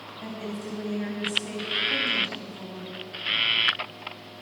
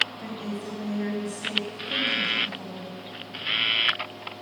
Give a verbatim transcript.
But instantly in our state,